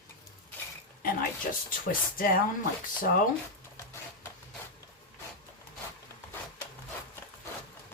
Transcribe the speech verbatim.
And I just twist down like so.